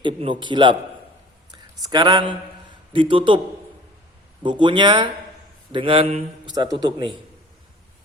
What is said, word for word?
Ibnu Kilab. Sekarang ditutup bukunya dengan Ustaz tutup nih.